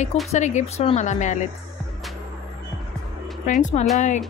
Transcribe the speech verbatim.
खूप सारे गिफ्ट्स पण मला मिळालेत. फ्रेंड्स, मला एक